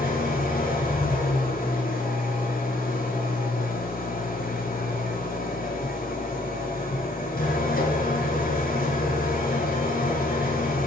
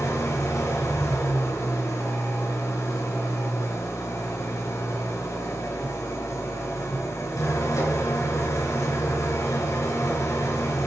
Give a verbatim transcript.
(no speech)